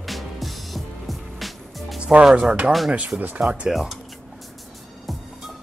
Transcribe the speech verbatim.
As far as our garnish for this cocktail,